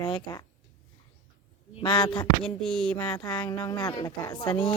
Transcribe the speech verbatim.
ได้กะมายินดีมาทางน้องนัดแล้วก็สนี